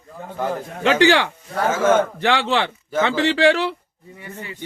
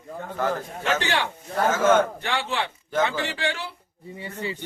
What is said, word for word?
గట్టిగా jaguar. Company పేరు